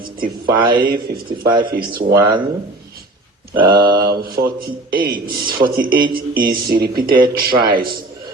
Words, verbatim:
fifty-five, fifty-five, fifty-one, um, forty-eight. forty-eight is repeated thrice.